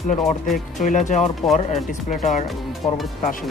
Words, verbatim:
ডিসপ্লের অর্ধেক চলে যাওয়ার পর ডিসপ্লেটার পরবর্তীতে আসে